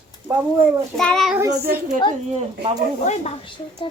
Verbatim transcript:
বাবু এই বসে দাঁড়া হচ্ছে বাবু ওই বাক্সটা